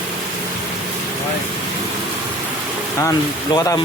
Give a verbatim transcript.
Han, lo ka